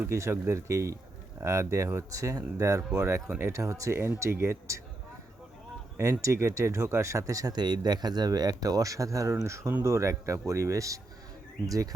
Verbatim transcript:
কৃষকদেরকেই দেয়া হচ্ছে। দেওয়ার পর এখন এটা হচ্ছে এন্ট্রি গেট। এন্ট্রি গেটে ঢোকার সাথে সাথেই দেখা যাবে একটা অসাধারণ সুন্দর একটা পরিবেশ, যেখানে